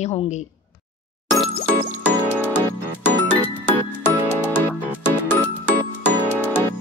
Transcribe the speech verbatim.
होंगे।